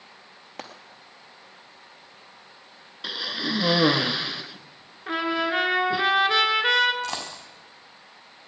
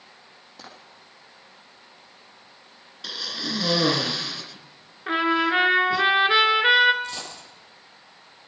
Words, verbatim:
(no speech)